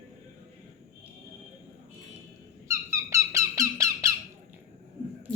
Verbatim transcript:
(no speech)